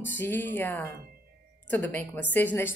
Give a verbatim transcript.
Bom dia! Tudo bem com vocês? Neste